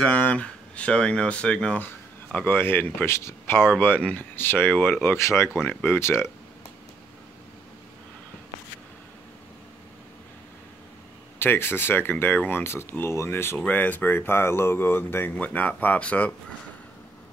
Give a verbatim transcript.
On, showing no signal. I'll go ahead and push the power button, show you what it looks like when it boots up. Takes a second there once a little initial Raspberry Pi logo and thing whatnot pops up.